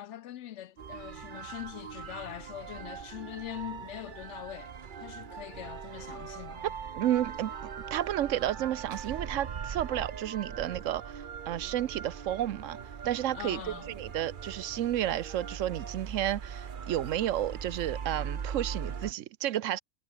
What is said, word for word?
它根据你的呃什么身体指标来说，就你的生针间没有蹲到位，它是可以给到这么详细吗？嗯，它不能给到这么详细，因为它测不了就是你的那个呃身体的 form 嘛，但是它可以根据你的就是心率来说，就说你今天有没有就是嗯 push 你自己，这个它